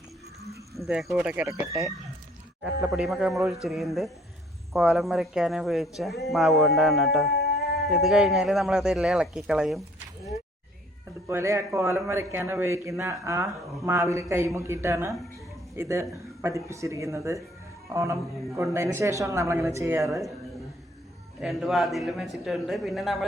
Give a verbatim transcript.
ഇതേക്ക് ഇവിടെ കിടക്കട്ടെ. കടലപ്പൊടിയുമൊക്കെ നമ്മൾ ഒഴിച്ചിരിക്കുന്നത് കോലം വരയ്ക്കാൻ ഉപയോഗിച്ച മാവ് കൊണ്ടാണ് കേട്ടോ. ഇത് കഴിഞ്ഞാൽ നമ്മളതെല്ലാം ഇളക്കി കളയും. അതുപോലെ ആ കോലം വരയ്ക്കാൻ ഉപയോഗിക്കുന്ന ആ മാവിൽ കൈമുക്കിയിട്ടാണ് ഇത് പതിപ്പിച്ചിരിക്കുന്നത്. ഓണം കൊണ്ടതിന് ശേഷമാണ് നമ്മളങ്ങനെ ചെയ്യാറ്. രണ്ട് വാതിലും വെച്ചിട്ടുണ്ട്. പിന്നെ നമ്മൾ